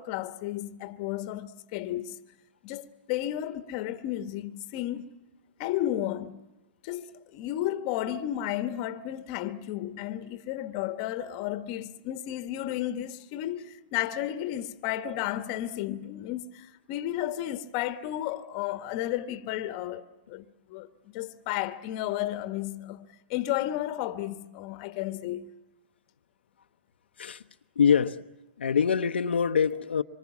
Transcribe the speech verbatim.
classes, efforts, or schedules. Just play your favorite music, sing, and move on. Just your body, mind, heart will thank you. And if your daughter or kids sees you doing this, she will naturally get inspired to dance and sing too. Means we will also inspire to uh, other people. Uh, just by acting our uh, means uh, enjoying our hobbies, uh, I can say. Yes, adding a little more depth. Uh,